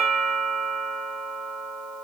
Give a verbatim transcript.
(no speech)